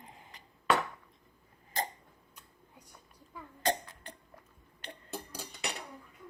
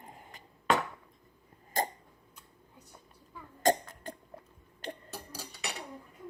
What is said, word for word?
(no speech)